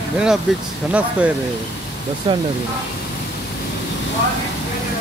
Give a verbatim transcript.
Marina beach chana square bus ஸ்டாண்டில் இருக்குது.